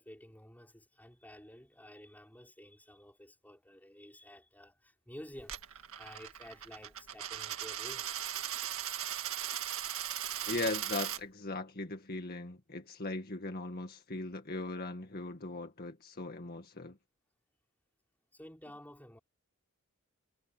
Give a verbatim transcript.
fleeting moments is unparalleled. I remember seeing some of his photos at the museum, and it felt like stepping into a dream. Yes, that's exactly the feeling. It's like you can almost feel the air and hear the water. It's so immersive. So, in terms of